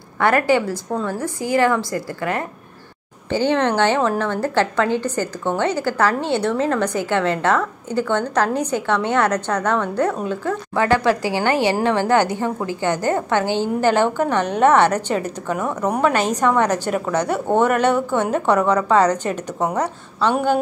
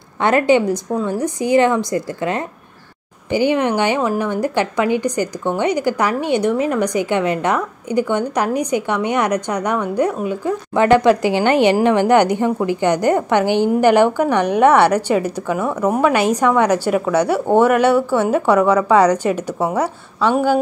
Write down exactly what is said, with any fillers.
அரை table spoon வந்து சீரகம் சேர்த்துக்கிறேன். பெரிய வெங்காயம் ஒன்றை வந்து கட் பண்ணிவிட்டு சேர்த்துக்கோங்க. இதுக்கு தண்ணி எதுவுமே நம்ம சேர்க்க வேண்டாம். இதுக்கு வந்து தண்ணி சேர்க்காமையே அரைச்சாதான் வந்து உங்களுக்கு வடை பார்த்திங்கன்னா எண்ணெய் வந்து அதிகம் குடிக்காது. பாருங்கள், இந்த அளவுக்கு நல்லா அரைச்சி எடுத்துக்கணும். ரொம்ப நைஸாகவும் அரைச்சிடக்கூடாது, ஓரளவுக்கு வந்து கொர கொரப்பாக அரைச்சி எடுத்துக்கோங்க. அங்கங்கே